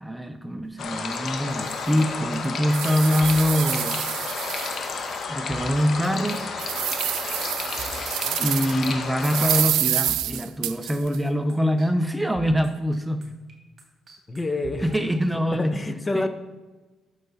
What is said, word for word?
A ver, conversando. Sí, por aquí tú estás hablando de que va en un carro y van a toda velocidad. Y Arturo se volvía loco con la canción y la puso. Que no, se la